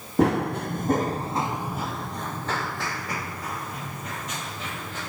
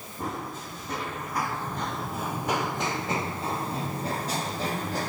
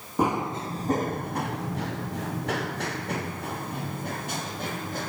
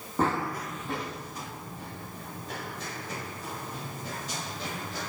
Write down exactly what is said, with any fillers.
(no speech)